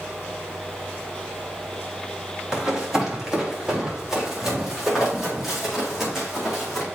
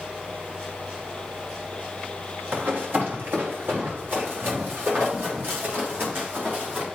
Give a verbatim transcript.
(no speech)